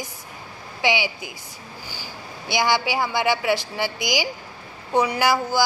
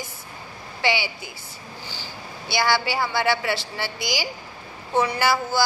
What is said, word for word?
पैंतीस। यहाँ पे हमारा प्रश्न तीन पूर्ण हुआ।